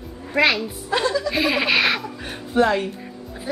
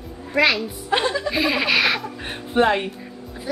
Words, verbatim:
Friends. Fly.